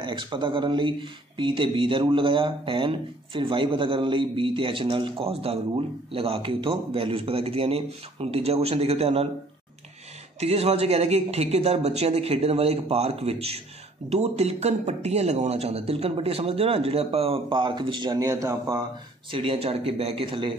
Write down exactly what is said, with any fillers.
X पता करने लई पी ते बी का रूल लगाया टैन, फिर वाई पता करने लई बी ते एच नाल कॉस का रूल लगा के उतों वैल्यूज़ पता कीतियां ने। हुण तीजा क्वेश्चन देखियो ध्यान नाल। तीजे सवाल च कह रहा कि एक ठेकेदार बच्चों के खेडण वाले एक पार्क विच दो तिलकन पट्टियां लगाना चाहता। तिलकन पट्टियां समझते हो ना, जो आप पार्क विच जाने तो आप सीढ़ियां चढ़ के बह के थले